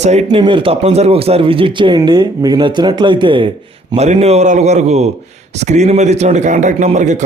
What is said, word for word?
సైట్ని మీరు తప్పనిసరిగా ఒకసారి విజిట్ చేయండి. మీకు నచ్చినట్లయితే మరిన్ని వివరాల కొరకు స్క్రీన్ మీద ఇచ్చినటువంటి కాంటాక్ట్ నెంబర్కి